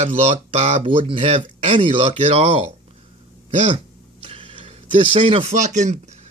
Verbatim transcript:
luck, Bob wouldn't have any luck at all. Yeah. This ain't a fucking